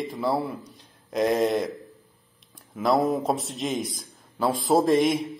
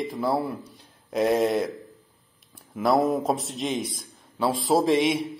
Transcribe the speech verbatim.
não, é, não, como se diz, não soube aí